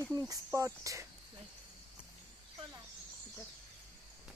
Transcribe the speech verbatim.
Picnic spot.